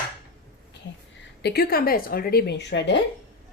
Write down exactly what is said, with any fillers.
Okay, the cucumber has already been shredded.